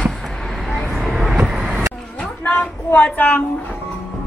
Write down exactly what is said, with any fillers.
น่ากลัวจัง